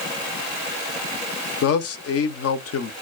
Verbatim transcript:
Thus Abe helped him